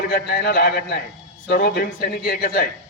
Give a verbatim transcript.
घटना आहे ना, दहा घटना आहे, सर्व भीमसैनिक एकच आहे.